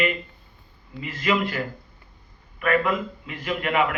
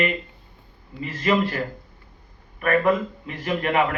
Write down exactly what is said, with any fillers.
museum છે, tribal museum જેને આપણે